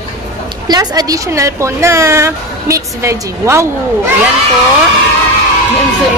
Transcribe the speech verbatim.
Plus additional po na mixed veggie. Wow! Ayan po.